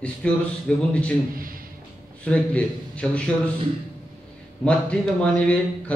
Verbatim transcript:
istiyoruz ve bunun için sürekli çalışıyoruz. Maddi ve manevi